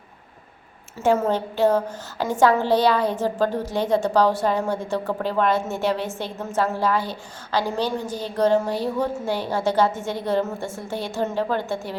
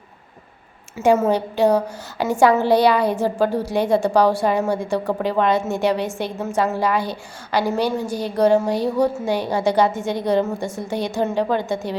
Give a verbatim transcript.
त्यामुळे आणि चांगलंही आहे, झटपट धुतलंही जातं. पावसाळ्यामध्ये तर कपडे वाळत नाही, त्यावेळेस ते एकदम चांगलं आहे. आणि मेन म्हणजे हे गरमही होत नाही. आता गादी जरी गरम होत असेल तर हे थंड पडतात हे